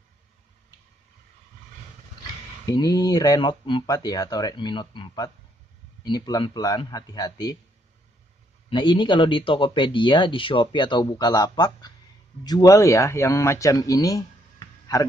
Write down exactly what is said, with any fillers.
Ini Renote empat ya, atau Redmi Note empat. Ini pelan-pelan, hati-hati. Nah ini kalau di Tokopedia, di Shopee atau Bukalapak jual ya, yang macam ini harga